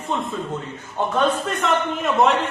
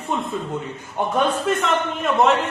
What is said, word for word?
Fulfil हो रही है। और गर्ल्स भी साथ नहीं है, बॉय भी